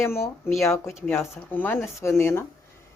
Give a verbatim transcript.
М'якоть м'яса. У мене свинина